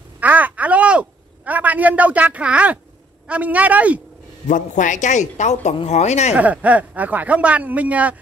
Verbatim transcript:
À alo, à, bạn Hiền đâu Trạc hả? À, mình nghe đây. Vẫn khỏe chay, tao Tuấn hỏi này. À, khỏe không bạn? Mình